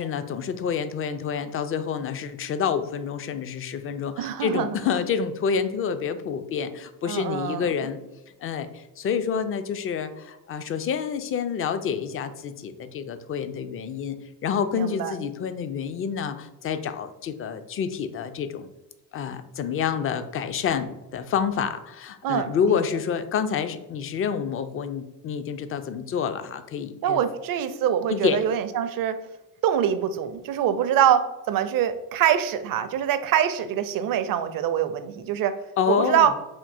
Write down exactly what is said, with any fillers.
是呢，总是拖延拖延拖延，到最后呢是迟到五分钟，甚至是十分钟，这种这种拖延特别普遍，不嗯是你一个嗯人。哎，所以说呢，就是啊，首先先了解一下自己的这个拖延的原因，然后根据自明白，己拖延的原因呢，再找这个具体的这种呃怎么样的改善的方法。嗯，嗯，如果是理解。说刚才是你是任务模糊，你你已经知道怎么做了哈，可以呃但我这一次我会一点觉得有点像是动力不足，就是我不知道怎么去开始它，就是在开始这个行为上，我觉得我有问题，就是我不知哦。道